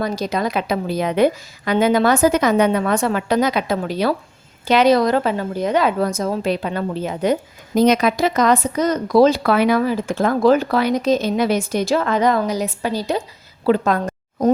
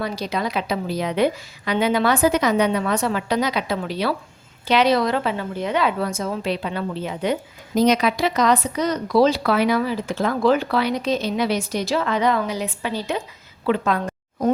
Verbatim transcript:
கேட்டாலும் கட்ட முடியாது. அந்தந்த மாதத்துக்கு அந்தந்த மாதம் மட்டும்தான் கட்ட முடியும். கேரி ஓவரும் பண்ண முடியாது, அட்வான்ஸாகவும் பே பண்ண முடியாது. நீங்கள் கட்டுற காசுக்கு கோல்டு காயினாகவும் எடுத்துக்கலாம். கோல்டு காயினுக்கு என்ன வேஸ்டேஜோ அதை அவங்க லெஸ் பண்ணிவிட்டு கொடுப்பாங்க.